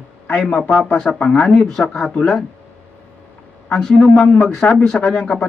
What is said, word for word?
ay mapapa sa panganib sa kahatulan. Ang sinumang magsabi sa kanyang kapatid